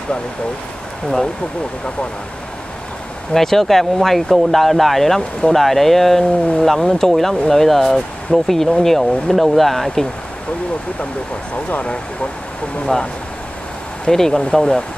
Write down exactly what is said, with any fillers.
Toàn thành phố. Vâng. Không có một con cá con nào. Ngày trước em cũng hay câu đài, đài đấy lắm, câu đài đấy lắm nó trôi lắm, bây giờ rô phi nó nhiều, biết đâu ra ai kinh. Thôi nhưng mà cứ tầm được khoảng sáu giờ này thì con không vâng. Thế thì còn câu được.